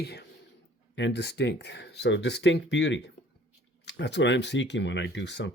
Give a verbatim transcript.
and distinct. So distinct beauty. That's what I'm seeking when I do something.